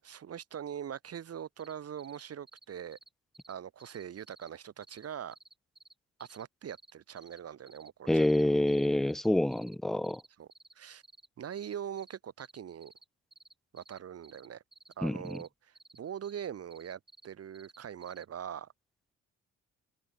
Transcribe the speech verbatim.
その人に負けず劣らず面白くて、あの、個性豊かな人たちが集まってやってるチャンネルなんだよね、おもころチャンネル。へえ、そうなんだ。そう。内容も結構多岐にわたるんだよね。あの、うんうん、ボードゲームをやってる回もあれば、